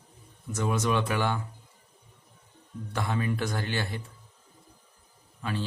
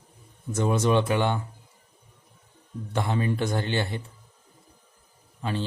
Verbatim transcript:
जवळजवळ आपल्याला दहा मिनटं झालेली आहेत आणि